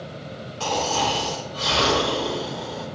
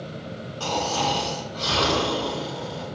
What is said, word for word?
(no speech)